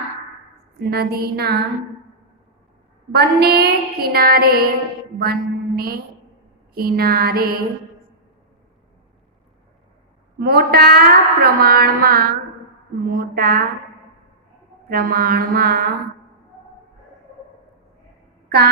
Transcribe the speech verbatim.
નદીના બંને કિનારે બંને કિનારે મોટા પ્રમાણમાં મોટા પ્રમાણમાં